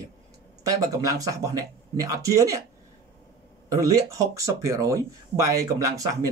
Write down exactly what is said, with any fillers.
แต่บางกำลังซาบอเนี่ยเนี่ยอัดเจียเนี่ยเรียกหกสิบเปอร์เซ็นต์ใบกำลังซา